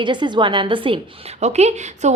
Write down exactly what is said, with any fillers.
pages is one and the same. Okay, so